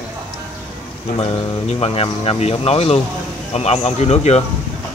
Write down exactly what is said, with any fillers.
Nhưng mà nhưng mà ngầm ngầm gì không nói luôn. Ông ông ông kêu nước chưa?